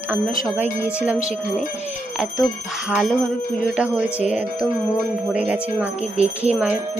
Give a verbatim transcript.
আমরা সবাই গিয়েছিলাম সেখানে। এত ভালোভাবে পুজোটা হয়েছে, একদম মন ভরে গেছে মাকে দেখে, মায়ের